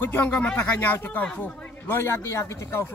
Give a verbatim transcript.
ku jonga ma tax a ñaaw ci kaw suuf loo yàgg-yàgg ci kaw